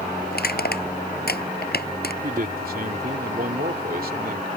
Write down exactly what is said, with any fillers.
You did the same thing in one more place, I think.